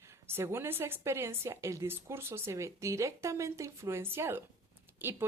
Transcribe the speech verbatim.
Según esa experiencia, el discurso se ve directamente influenciado y por